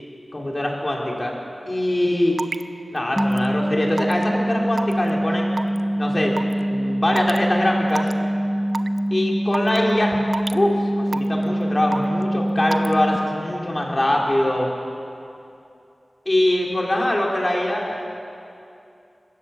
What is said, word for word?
computadoras cuánticas y nada, son una grosería. Entonces a esas computadoras cuánticas le ponen, no sé, varias tarjetas gráficas y con la I A uff, facilita mucho trabajo, muchos cálculos, ahora se hace mucho más rápido y porque nada, lo que la I A